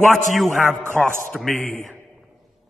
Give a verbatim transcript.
What you have cost me.